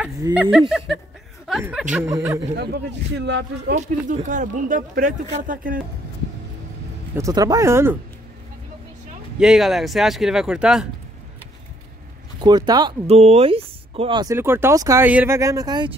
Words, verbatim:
Vixe. A boca de tilápia. Olha o filho do cara, bunda preta e o cara tá querendo. Eu tô trabalhando. E aí, galera, você acha que ele vai cortar? Cortar dois. Ó, se ele cortar os caras aí, ele vai ganhar minha carretinha.